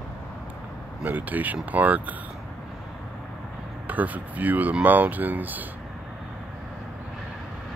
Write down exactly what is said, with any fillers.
Meditation park. Perfect view of the mountains.